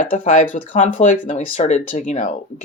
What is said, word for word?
at the fives with conflict, and then we started to, you know,